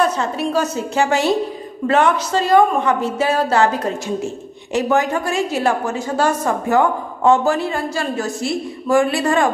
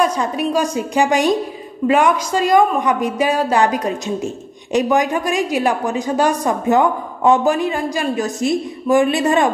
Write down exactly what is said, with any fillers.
छात्री शिक्षा ब्लॉक स्तरीय महाविद्यालय दाबी करिसेंती। एही बैठक में जिला परिषद सभ्य अवनी रंजन जोशी, मुरलीधर